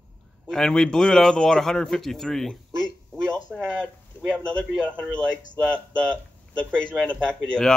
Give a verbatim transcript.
We, and we blew it out of the water, one hundred fifty-three. We we also had we have another video at one hundred likes, the the the crazy random pack video. Yeah.